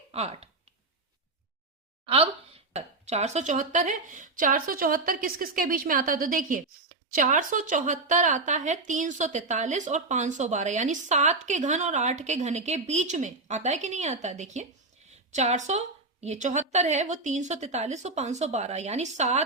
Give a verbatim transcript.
आठ। अब चार सौ चौहत्तर है, चार सौ चौहत्तर किस किस के बीच में आता है? तो देखिए चार सौ चौहत्तर आता है तीन सौ तैतालीस और पांच सौ बारह, यानी सात के घन और आठ के घन के बीच में आता है कि नहीं आता है? देखिए चार सौ ये चौहत्तर है वो तीन सौ तैतालीस और पांच सौ बारह, यानी सात